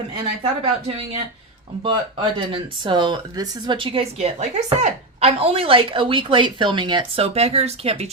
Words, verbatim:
and I thought about doing it, but I didn't. So this is what you guys get. Like I said, I'm only like a week late filming it, so beggars can't be